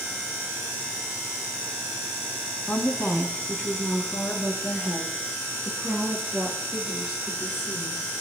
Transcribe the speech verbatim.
On the bank, which was now far above their heads, the crowd of dark figures could be seen.